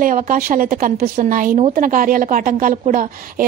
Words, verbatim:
అవకాశాలు అయితే కనిపిస్తున్నాయి. నూతన కార్యాలకు ఆటంకాలు కూడా